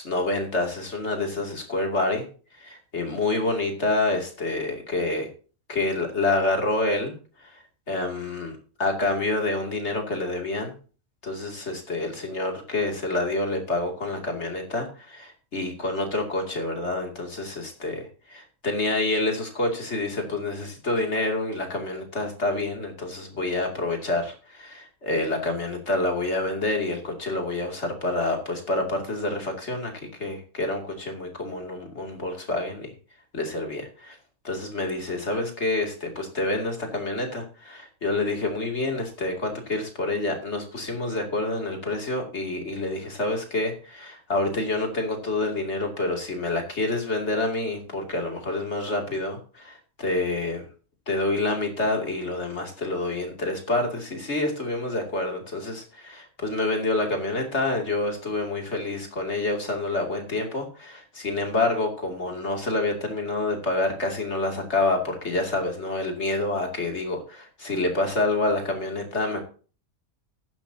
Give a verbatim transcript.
noventas, es una de esas Square Body, y muy bonita, este, que que l la agarró él, em, a cambio de un dinero que le debían. Entonces, este, el señor que se la dio le pagó con la camioneta y con otro coche, ¿verdad? Entonces, este, tenía ahí él esos coches y dice: "Pues necesito dinero y la camioneta está bien, entonces voy a aprovechar, eh, la camioneta la voy a vender y el coche lo voy a usar para, pues, para partes de refacción", aquí que que era un coche muy común, un un Volkswagen y le servía. Entonces me dice: "¿Sabes qué? Este, pues te vendo esta camioneta". Yo le dije: "Muy bien, este, ¿cuánto quieres por ella?". Nos pusimos de acuerdo en el precio y y le dije: "¿Sabes qué? Ahorita yo no tengo todo el dinero, pero si me la quieres vender a mí, porque a lo mejor es más rápido, te te doy la mitad y lo demás te lo doy en tres partes". Y sí, estuvimos de acuerdo. Entonces, pues me vendió la camioneta, yo estuve muy feliz con ella usándola buen tiempo. Sin embargo, como no se la había terminado de pagar, casi no la sacaba porque ya sabes, ¿no? El miedo a que digo, si le pasa algo a la camioneta, me